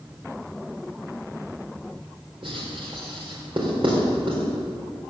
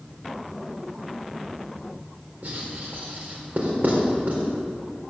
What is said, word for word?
(no speech)